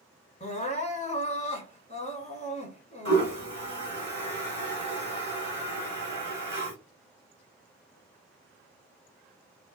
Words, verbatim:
(no speech)